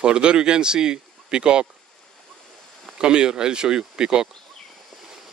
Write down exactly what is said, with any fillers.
Further you can see peacock. Come here, I'll show you peacock.